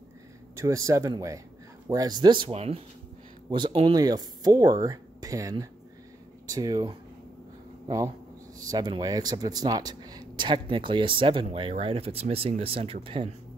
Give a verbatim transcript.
to a seven-way, whereas this one was only a four pin to, well, seven-way, except it's not technically a seven-way, right, if it's missing the center pin.